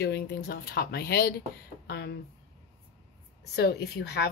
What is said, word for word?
doing things off the top of my head. Um, so if you have